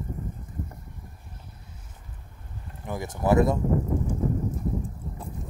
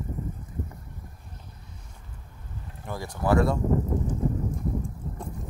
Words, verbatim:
You want to get some water though?